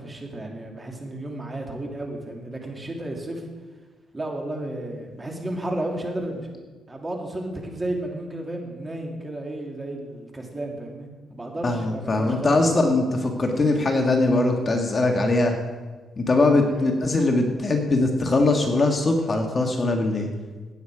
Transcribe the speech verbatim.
في الشتاء، يعني بحس ان اليوم معايا طويل قوي فاهم، لكن الشتاء الصيف لا والله بحس اليوم حر قوي مش قادر، مش بقعد قصاد التكييف زي المجنون كده فاهم، نايم كده ايه زي الكسلان فاهمني، ما بقدرش فاهم فاهم انت اصلا انت فكرتني بحاجة تانية برضه كنت عايز اسألك عليها. انت بقى بت- من الناس اللي بتحب تخلص شغلها الصبح ولا تخلص شغلها بالليل؟